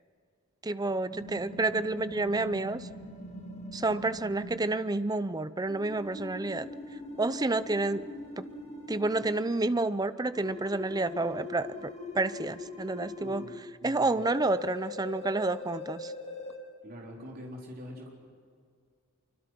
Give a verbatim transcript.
Tipo, yo te- creo que la mayoría de mis amigos son personas que tienen mi mismo humor, pero no mi misma personalidad. O si no tienen, p- tipo, no tienen mi mismo humor, pero tienen personalidad fav- eh, pra- pra- parecidas. ¿Entendés? Tipo, es o uno o lo otro, no son nunca los dos juntos. Claro, es como que demasiado ya yo.